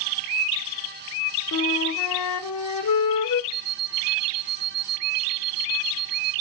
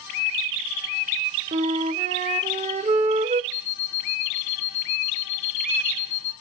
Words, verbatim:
(no speech)